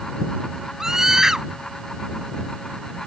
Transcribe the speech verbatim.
(no speech)